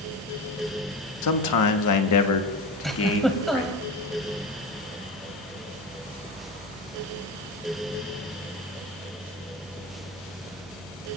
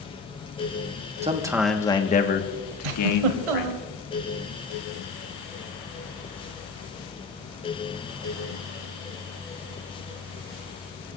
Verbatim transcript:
Sometimes I endeavor to gain a friend.